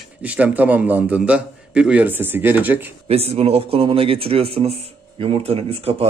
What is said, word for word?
İşlem tamamlandığında bir uyarı sesi gelecek ve siz bunu off konumuna geçiriyorsunuz. Yumurtanın üst kapağı